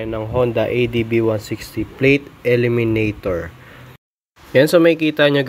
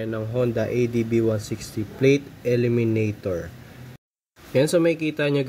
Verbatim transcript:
ng Honda A D B one sixty Plate Eliminator. Yan, so may kita nyo